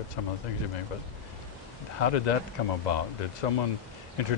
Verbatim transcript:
some of the things you make, but how did that come about? Did someone introduce